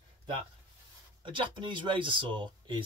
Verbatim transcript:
that a Japanese razor saw is